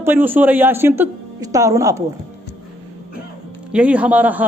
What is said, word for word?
परियो सूरह यासीन तो तारुन अपोर। यही हमारा